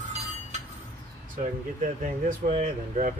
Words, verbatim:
So I can get that thing this way, then drop it